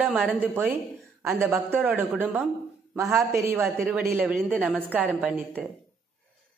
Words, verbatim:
மறந்து போய் அந்த பக்தரோட குடும்பம் மகா பெரியவா திருவடியில விழுந்து நமஸ்காரம் பண்ணித்து.